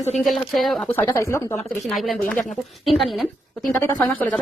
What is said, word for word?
Shooting jail হচ্ছে আপু ছয়টা চাইছিল, কিন্তু আমার কাছে বেশি নাই বলে আমি বললাম যে আপনি আপু তিনটা নিয়ে নেন, তো তিনটাতে তার ছয় মাস চলে যাবে।